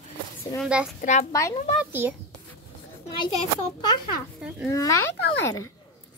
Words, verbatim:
Se não desse trabalho, não batia. Mas é só pra raça. Não é, galera?